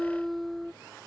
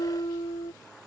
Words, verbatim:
(no speech)